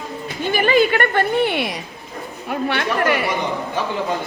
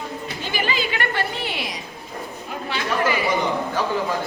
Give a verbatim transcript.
ನೀವೆಲ್ಲ ಈ ಕಡೆ ಬನ್ನಿ ಅವ್ರು ಮಾಡ್ತಾರೆ.